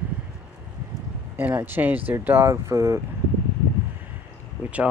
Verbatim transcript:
and I changed their dog food, which